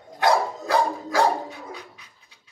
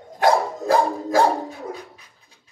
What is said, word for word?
(no speech)